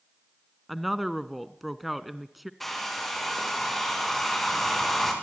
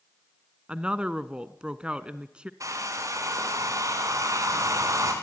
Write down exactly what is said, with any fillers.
Another revolt broke out in the Kyrgyz